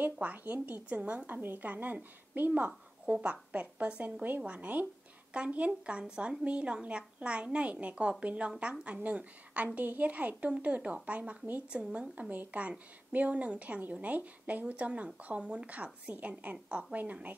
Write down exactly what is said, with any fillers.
กว่าเห็นดีจึงเมืองอเมริกานั้นมีเหมาะโคบัก แปดเปอร์เซ็นต์ กว่าไหนการเรียนการสอนมีรองหลากหลายในในก็เป็นรองดังอันหนึ่งอันดีเฮ็ดให้ตุ้มตื้อต่อไปมักมีจึงเมืองอเมริกันมีหนึ่งแทงอยู่ในได้ฮู้จอมหนังข้อมูลข่าว ซี เอ็น เอ็น ออกไว้หนังไหน